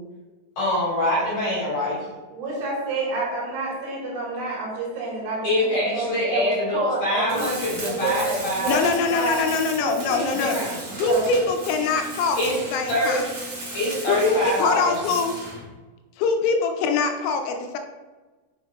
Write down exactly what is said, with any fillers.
um riding the van, right? Which I said I, I'm not saying that I'm not. I'm just saying that I didn't. It actually added up five hundred divided by. No, no, no, no, no, no, no, no, no, no, no. Two people cannot talk at the same time. It's thirty-five. Hold on, two. Two people cannot talk at the same.